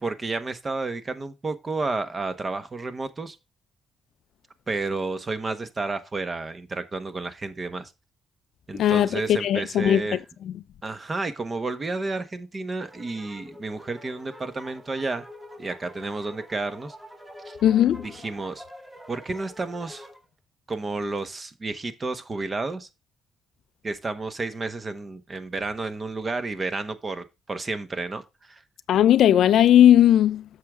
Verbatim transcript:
porque ya me estaba dedicando un poco a, a trabajos remotos, pero soy más de estar afuera, interactuando con la gente y demás. Ah, Entonces prefieres empecé, conectarse. ajá, y como volvía de Argentina y mi mujer tiene un departamento allá y acá tenemos donde quedarnos, Ujú. dijimos, ¿por qué no estamos como los viejitos jubilados? Que estamos seis meses en, en verano en un lugar y verano por, por siempre, ¿no? Ah, mira, igual hay, mm,